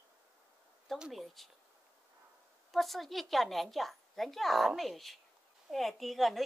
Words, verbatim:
都没有去，不是一家两家，人家也没有去。哎，第一个侬